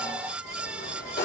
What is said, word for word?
(no speech)